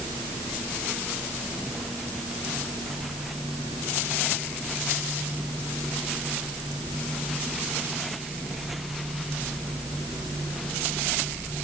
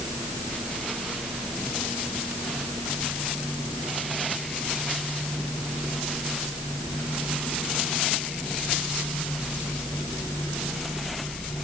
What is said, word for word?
(no speech)